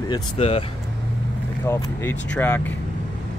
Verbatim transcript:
It's the, they call it the H-Track